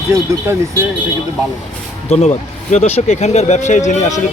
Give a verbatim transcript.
যে উদ্যোগটা নিচ্ছে এটা কিন্তু ভালো। ধন্যবাদ। প্রিয় দর্শক, এখানকার ব্যবসায়ী যিনি আসলে